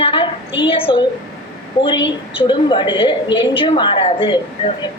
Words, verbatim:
தீய சொல் கூறி சுடும்படு என்றும் மாறாது.